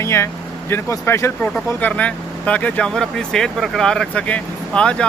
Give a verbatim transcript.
हैं जिनको special protocol करना है ताकि जानवर अपनी सेहत बरकरार रख सकें। आज